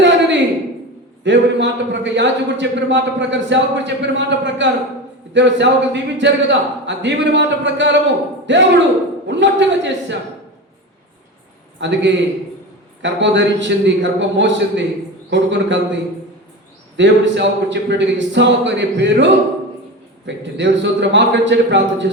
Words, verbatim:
దానిని దేవుని మాట ప్రకారం, యాజకుడు చెప్పిన మాట ప్రకారం, సేవకుడు చెప్పిన మాట ప్రకారం, ఇద్దరు సేవకులు దీవించారు కదా, ఆ దీవెని మాట ప్రకారము దేవుడు ఉన్నట్టుగా చేశాడు. అందుకే గర్భం ధరించింది, గర్భం మోసింది, కొడుకును కంది. దేవుడి సేవకుడు చెప్పినట్టుగా ఇస్సాకు అనే పేరు పెట్టి దేవుడి స్తోత్రం మార్పించండి. ప్రార్థన చేసి